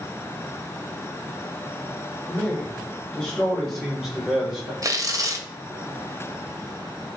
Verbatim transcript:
To me, the story seems to bear this out.